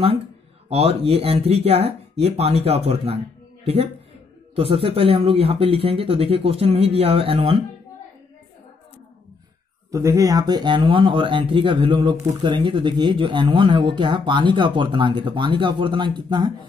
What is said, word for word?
अपवर्तनांक, और ये एन थ्री क्या है, ये पानी का अपवर्तनांक। ठीक है, तो सबसे पहले हम लोग यहाँ पे लिखेंगे। तो देखिए क्वेश्चन में ही दिया हुआ एन वन, तो देखिए यहाँ पे एन वन और एन थ्री का वैल्यू हम लोग पुट करेंगे। तो देखिए जो एन वन है वो क्या है, पानी का अपवर्तनांक है। तो पानी का अपवर्तनांक कितना है,